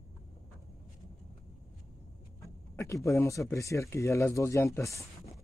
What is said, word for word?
Aquí podemos apreciar que ya las dos llantas